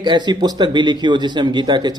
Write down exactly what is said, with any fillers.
एक ऐसी पुस्तक भी लिखी हो जिसे हम गीता के